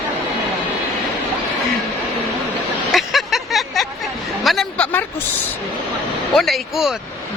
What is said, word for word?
Manan pa Marcos. O, naikot.